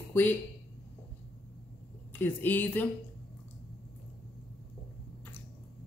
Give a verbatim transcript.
quick. It's easy.